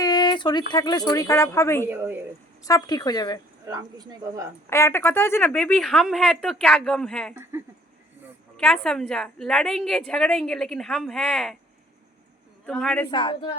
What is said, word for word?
শরীর থাকলে শরীর খারাপ হবেই, সব ঠিক হয়ে যাবে। রামকৃষ্ণের কথা, একটা কথা আছে না, বেবি হাম হ্যাঁ তো ক্যা গম হ্যাঁ, क्या समझा? लड़ेंगे झगड़ेंगे लेकिन हम हैं तुम्हारे साथ।